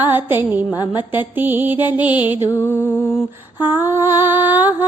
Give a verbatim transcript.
అతని మమత తీరలేదు. ఆ